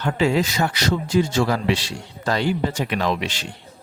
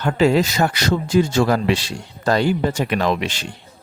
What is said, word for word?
হাটে শাকসবজির যোগান বেশি, তাই বেচাকেনাও বেশি।